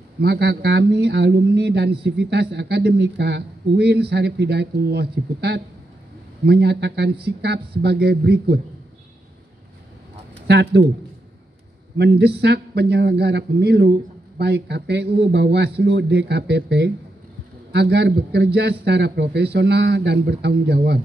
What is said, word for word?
maka kami alumni dan Sivitas Akademika U I N Syarif Hidayatullah Ciputat menyatakan sikap sebagai berikut. Satu, mendesak penyelenggara pemilu baik K P U, Bawaslu, D K P P agar bekerja secara profesional dan bertanggung jawab.